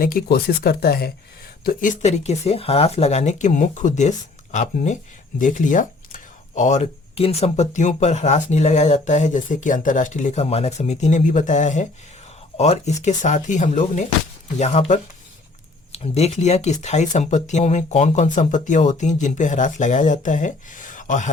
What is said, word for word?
की कोशिश करता है। तो इस तरीके से ह्रास लगाने के मुख्य उद्देश्य आपने देख लिया। और किन संपत्तियों पर ह्रास नहीं लगाया जाता है, जैसे कि अंतर्राष्ट्रीय लेखा मानक समिति ने भी बताया है। और इसके साथ ही हम लोग ने यहाँ पर देख लिया कि स्थायी संपत्तियों में कौन कौन संपत्तियां होती हैं जिन पे ह्रास लगाया जाता है। और